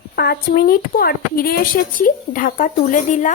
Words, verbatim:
পাঁচ মিনিট পর ফিরে এসেছি, ঢাকা তুলে দিলাম।